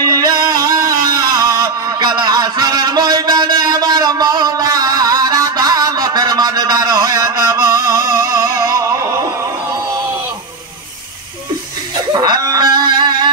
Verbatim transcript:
কাল হাসরের ময়দানে আমার মওলার আদালতের মাঝে দাঁড় হয়ে যাব।